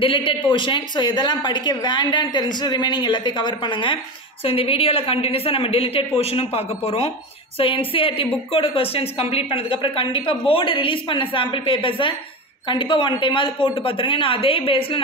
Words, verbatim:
Deleted portion. So எதெல்லாம் படிக்க வேண்டான்னு தெரிஞ்சுட்டு ரிமைனிங் எல்லாத்தையும் கவர் பண்ணுங்கள். ஸோ இந்த வீடியோவில் கண்டினியூஸாக நம்ம டிலிட்டட் போர்ஷனும் பார்க்க போகிறோம். ஸோ என்சிஆர்டி புக்கோட கொஸ்டின்ஸ் கம்ப்ளீட் பண்ணதுக்கப்புறம் கண்டிப்பாக போர்டு ரிலீஸ் பண்ண சாம்பிள் பேப்பர்ஸை கண்டிப்பாக ஒன் டைமாவது போட்டு பார்த்துருங்க. நான் அதே பேஸில்